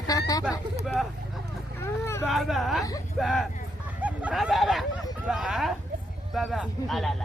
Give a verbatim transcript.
Baba, baba, baba, baba, baba, baba.